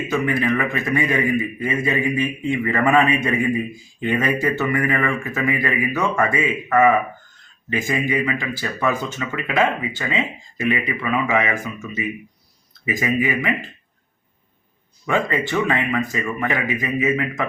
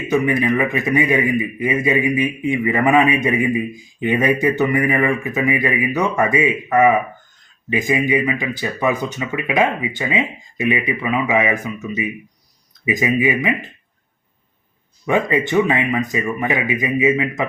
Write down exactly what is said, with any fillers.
తొమ్మిది నెలల క్రితమే జరిగింది. ఏది జరిగింది? ఈ విరమణ అనేది జరిగింది. ఏదైతే తొమ్మిది నెలల క్రితమే జరిగిందో అదే ఆ డిసెంగేజ్మెంట్ అని చెప్పాల్సి వచ్చినప్పుడు ఇక్కడ విచ్ అనే రిలేటివ్ ప్రొనౌన్ రాయాల్సి ఉంటుంది. Disengagement was achieved nine months ఎగో. మరి డిసెంగేజ్మెంట్